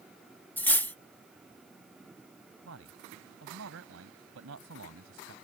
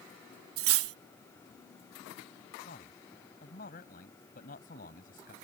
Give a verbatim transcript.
Hi, of moderate length, but not so long as a step.